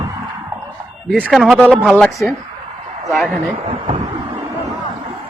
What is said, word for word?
ব্ৰিজখন হওঁতে অলপ ভাল লাগছে যায় এখানে